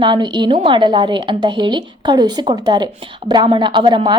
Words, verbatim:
ನಾನು ಏನೂ ಮಾಡಲಾರೆ ಅಂತ ಹೇಳಿ ಕಳುಹಿಸಿಕೊಡ್ತಾರೆ. ಬ್ರಾಹ್ಮಣ ಅವರ